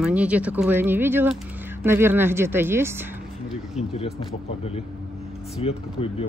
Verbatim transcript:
Нигде такого я не видела. Наверное, где-то есть. Смотри, какие интересно попадали. Цвет какой белый.